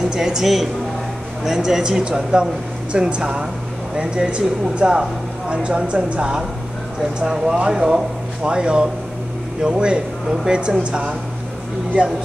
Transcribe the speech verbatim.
连接器，连接器转动正常，连接器护罩安装正常，检查滑油，滑油油位油杯正常，力量。